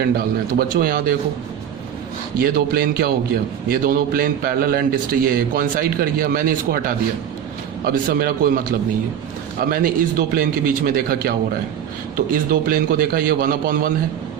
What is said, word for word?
डालना है। तो बच्चों यहाँ देखो ये दो प्लेन क्या हो गया, ये दोनों प्लेन पैरेलल एंड डिस्टेंस ये कोइंसाइड कर गया, मैंने इसको हटा दिया, अब इससे मेरा कोई मतलब नहीं है। अब मैंने इस दो प्लेन के बीच में देखा क्या हो रहा है, तो इस दो प्लेन को देखा ये वन अपॉन वन है,